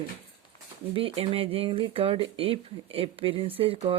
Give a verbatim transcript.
be amazingly curved if a princess called